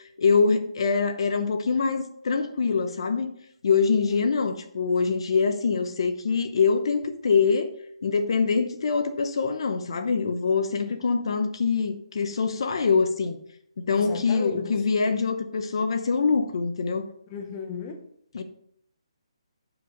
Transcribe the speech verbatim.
eu era, era um pouquinho mais tranquila, sabe? E hoje em dia não, tipo, hoje em dia assim, eu sei que eu tenho que ter, independente de ter outra pessoa ou não, sabe? Eu vou sempre contando que, que sou só eu, assim. Então, o que, o que Exatamente. vier de outra pessoa vai ser o lucro, entendeu? Uhum.